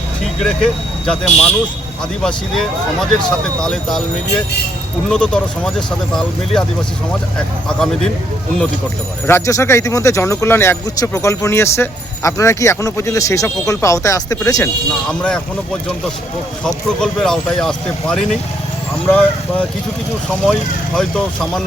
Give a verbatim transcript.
ঠিক রেখে যাতে মানুষ আদিবাসীদের সমাজের সাথে তালে তাল মিলিয়ে উন্নততর সমাজের সাথে তাল মিলিয়ে আদিবাসী সমাজ এক আগামী দিন উন্নতি করতে পারে। রাজ্য সরকার ইতিমধ্যে জনকল্যাণ একগুচ্ছ প্রকল্প নিয়ে এসছে, আপনারা কি এখনও পর্যন্ত সেই সব প্রকল্প আওতায় আসতে পেরেছেন? না, আমরা এখনও পর্যন্ত সব প্রকল্পের আওতায় আসতে পারিনি। আমরা কিছু কিছু সময় হয়তো সামান্য